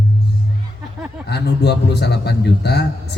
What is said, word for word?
anu dua puluh delapan juta